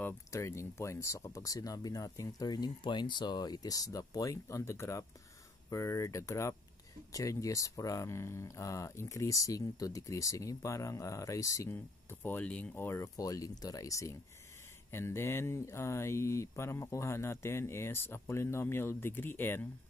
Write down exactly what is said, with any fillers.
of turning point. So kapag sinabi nating turning point, so it is the point on the graph where the graph changes from uh, increasing to decreasing, yung parang uh, rising to falling or falling to rising. And then uh, para makuha natin is a polynomial degree n